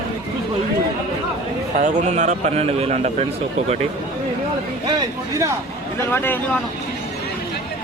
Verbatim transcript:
పదకొండున్నర పన్నెండు వేలు అంట ఫ్రెండ్స్ ఒక్కొక్కటి.